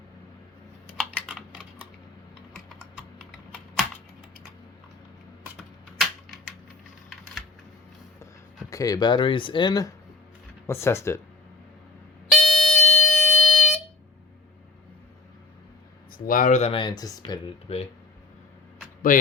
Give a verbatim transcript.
Okay, battery's in. Let's test it. It's louder than I anticipated it to be.